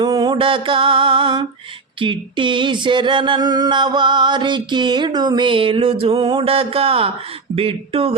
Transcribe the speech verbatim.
చూడక కిట్టి శరణన్న వారి కీడు మేలు చూడక బిట్టుగా